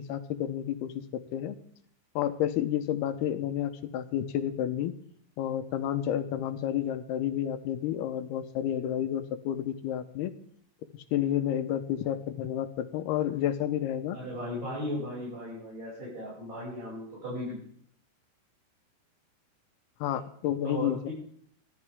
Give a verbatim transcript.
हिसाब से करने की कोशिश करते हैं। और वैसे ये सब बातें मैंने आपसे काफ़ी अच्छे से कर ली, और तमाम जा- तमाम सारी जानकारी भी आपने दी, और बहुत सारी एडवाइस और सपोर्ट भी किया आपने। तो उसके लिए मैं एक बार फिर से आपका धन्यवाद करता हूँ, और जैसा भी रहेगा। अरे भाई, भाई हो भाई, भाई भाई, ऐसे क्या, भाई हैं हम तो कभी भी। हाँ, तो वही चीज़ और है।